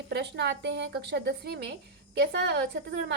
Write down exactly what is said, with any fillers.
प्रश्न आते हैं कक्षा दसवीं में, कैसा छत्तीसगढ़